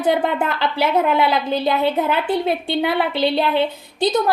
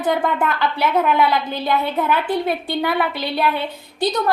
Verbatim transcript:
नजरबाधा आपल्या घराला लागलेली आहे, घरातील व्यक्तींना लागलेली आहे, ती तुम्हाला